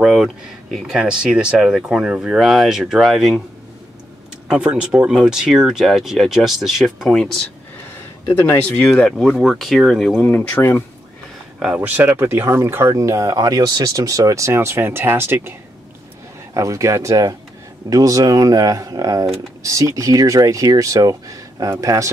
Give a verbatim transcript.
road. You can kind of see this out of the corner of your eyes. You're driving. Comfort and sport modes here. Uh, adjust the shift points. Did the nice view of that woodwork here and the aluminum trim. Uh, we're set up with the Harman Kardon uh, audio system, so it sounds fantastic. Uh, we've got uh, dual zone uh, uh, seat heaters right here, so uh, passengers